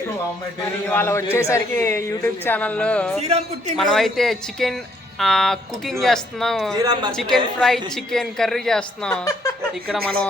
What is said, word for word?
ఇవాళ వచ్చేసరికి యూట్యూబ్ ఛానల్లో మనమైతే చికెన్ కుకింగ్ చేస్తున్నాం, చికెన్ ఫ్రై చికెన్ కర్రీ చేస్తున్నాం. ఇక్కడ మనం